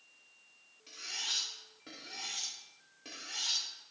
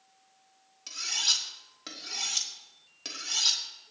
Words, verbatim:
(no speech)